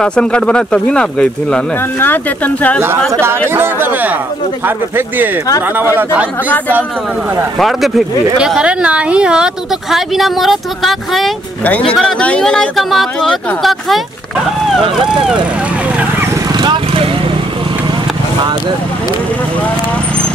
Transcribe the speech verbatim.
Ration card बना तभी ना आप गई थी लाने? ना, ना देतन साहब, फाड़ के फेंक दिए, पुराना वाला फाड़ के फेंक दिए। करे नहीं हो तू तो खाए बिना मरत हो, का खाए? आदमी नहीं कमात हो तू का खाए?